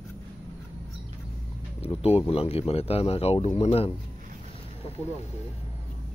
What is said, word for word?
Luto pulang ke mereka nak kau dong menang. Aku luang tu.